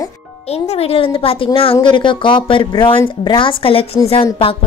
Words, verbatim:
இந்த வீடியோல வந்து பாத்தீங்கன்னா அங்க இருக்க காப்பர், பிரான்ஸ், பிராஸ் கலெக்ஷன்ஸ் தான் வந்து பார்க்க